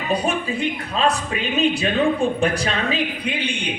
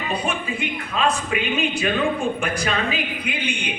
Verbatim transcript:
बहुत ही खास प्रेमी जनों को बचाने के लिए